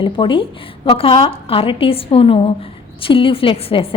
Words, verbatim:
పొడి, ఒక అర టీ స్పూను చిల్లీ ఫ్లేక్స్ వేసాను.